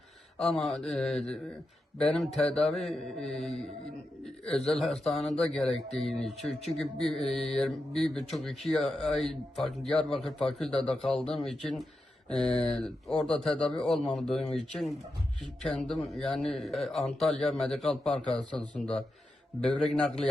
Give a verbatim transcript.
Ama e, benim tedavi e, özel hastanede gerektiğini, çünkü bir, e, bir buçuk iki ay Diyarbakır Fakültede kaldığım için, e, orada tedavi olmadığım için kendim yani Antalya Medikal Park Hastanesi'nde böbrek nakli